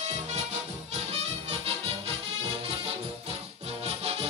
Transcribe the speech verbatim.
(no speech)